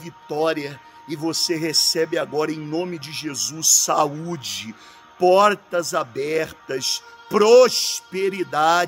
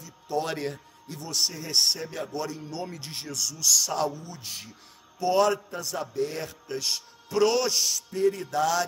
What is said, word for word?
vitória e você recebe agora, em nome de Jesus, saúde, portas abertas, prosperidade.